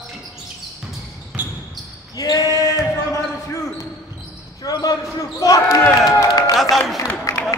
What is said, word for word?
Yeah, show him how to shoot. Show him how to shoot. Fuck yeah! That's how you shoot.